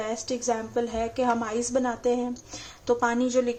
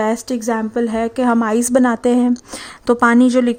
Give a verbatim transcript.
best example है कि हम आइस बनाते हैं तो पानी जो